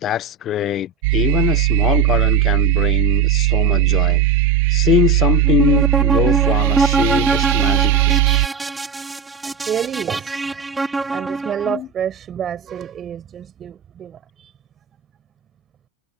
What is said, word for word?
That's great. Even a small garden can bring so much joy. Seeing something grow from a seed is magical. It really is. And the smell of fresh basil is just div- divine.